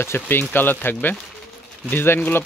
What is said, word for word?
হচ্ছে pink colour থাকবে ডিজাইনগুলো